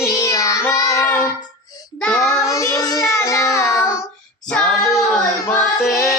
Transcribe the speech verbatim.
আমার